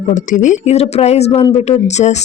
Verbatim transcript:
ಕೊಡ್ತೀವಿ. ಇದ್ರ ಪ್ರೈಸ್ ಬಂದ್ಬಿಟ್ಟು ಜಸ್ಟ್